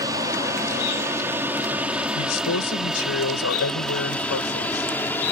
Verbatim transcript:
Explosive materials are everywhere in parcels.